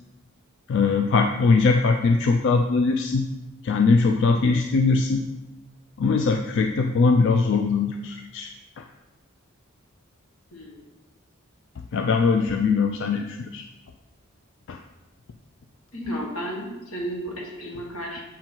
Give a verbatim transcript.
Eee, farklı oyuncak partneri çok rahat bulabilirsin. Kendini çok rahat geliştirebilirsin. Ama mesela kürekte falan biraz zor olabilir bu süreç. Ya ben böyle düşünüyorum. Bilmiyorum sen ne düşünüyorsun? Bilmiyorum, ben senin bu esprime karşı